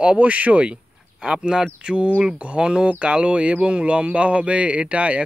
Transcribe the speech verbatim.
অবশ্যই আপনার চুল ঘন কালো এবং লম্বা হবে। এটা